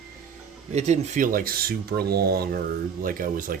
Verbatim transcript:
It didn't feel like super long or like I was like